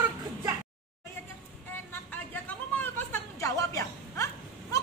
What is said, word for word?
Kerja kayaknya enak aja. Kamu mau lepas tanggung jawab ya? Hah?